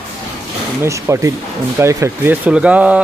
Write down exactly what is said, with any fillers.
उमेश पाटिल, उनका एक फैक्ट्री है सुलगा